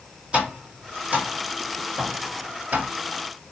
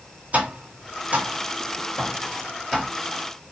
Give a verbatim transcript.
(no speech)